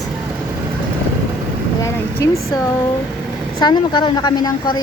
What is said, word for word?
Ayan ang Chinso. Sana magkaroon na kami ng Korean